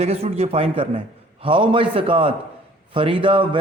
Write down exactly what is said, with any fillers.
student ये find करना है हाउ मच ज़कात फरीदा